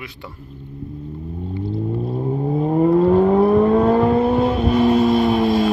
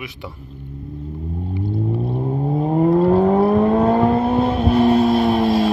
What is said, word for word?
Вышта.